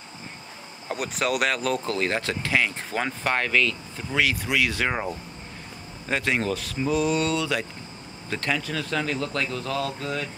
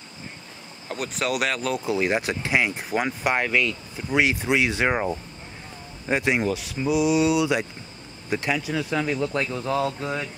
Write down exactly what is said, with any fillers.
I would sell that locally. That's a tank, one five eight three three zero. That thing was smooth. I, the tension assembly looked like it was all good.